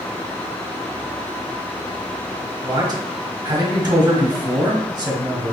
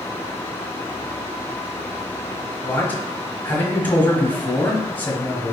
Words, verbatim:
What? Haven't you told her before? Said Number